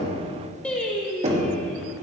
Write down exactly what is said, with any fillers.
(no speech)